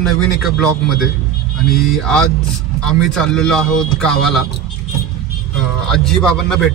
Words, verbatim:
नवीन एका ब्लॉग मध्ये आणि आज आम्ही चाललेलो आहोत गावाला आजी बाबांना भेट